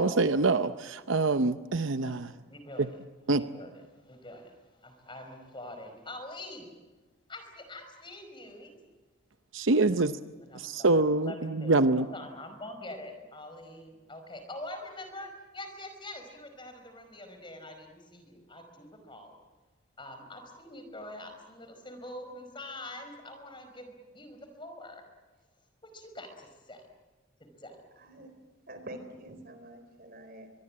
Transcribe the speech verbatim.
I'm saying no. Um, and, uh, we know. We mm. we got it. I'm, I'm applauding. Ali, I see, I've seen you. She is just so yummy. Hold on, I'm gonna get it. Ali, okay. Oh, I remember. Yes, yes, yes. You were at the head of the room the other day, and I didn't see you. I do recall. Um, I've seen you throwing out some little symbols and signs. I want to give you the floor. What you got to say today? Thank you so much. And I